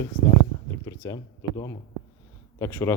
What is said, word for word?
стане тракторцем додому. Так що раз